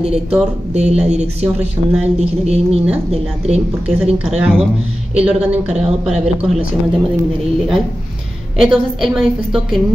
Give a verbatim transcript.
director de la Dirección Regional de Ingeniería y Minas, de la D R E M, porque es el encargado, uh-huh. el órgano encargado para ver con relación al tema de minería ilegal. Entonces él manifestó que